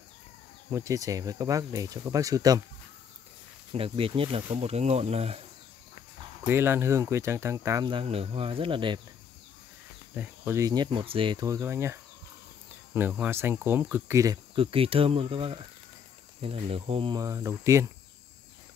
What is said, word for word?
muốn chia sẻ với các bác để cho các bác sưu tầm. Đặc biệt nhất là có một cái ngọn quế lan hương, quế trắng tháng tám đang nở hoa rất là đẹp. Đây, có duy nhất một rề thôi các bác nhá. Nở hoa xanh cốm cực kỳ đẹp, cực kỳ thơm luôn các bác ạ. Đây là nở hôm đầu tiên.